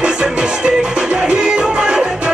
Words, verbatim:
(no speech)